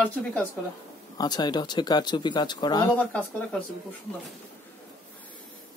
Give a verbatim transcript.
কারচুপি কাজ করা। আচ্ছা, এটা হচ্ছে কারচুপি কাজ করা, ভালো কাজ করা, কারচুপি খুব সুন্দর।